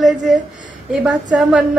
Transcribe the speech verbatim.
যে এই বাচ্চা আমার